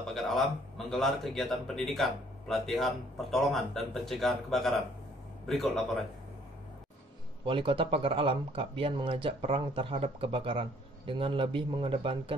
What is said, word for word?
Pagar Alam menggelar kegiatan pendidikan, pelatihan, pertolongan, dan pencegahan kebakaran. Berikut laporannya. Wali Kota Pagar Alam, Kak Bian, mengajak perang terhadap kebakaran dengan lebih mengedepankan